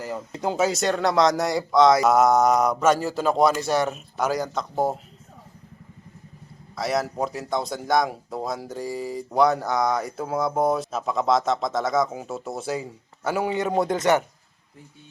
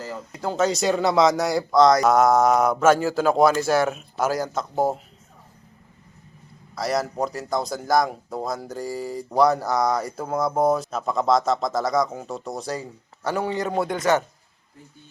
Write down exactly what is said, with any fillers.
Ngayon, itong kay sir naman na F I, uh, brand new to nakuha ni sir. Aray ang takbo. Ayan, fourteen thousand lang. two hundred one. Uh, ito mga boss, napakabata pa talaga kung tutuusin. Anong year model sir?